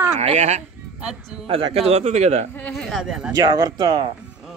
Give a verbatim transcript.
Ayah. Ada kedua tuh kita. Jakarta.